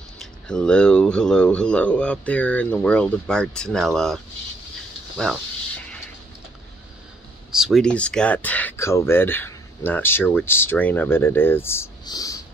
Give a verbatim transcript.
Hello, hello, hello out there in the world of Bartonella. Well, Sweetie's got COVID. Not sure which strain of it it is.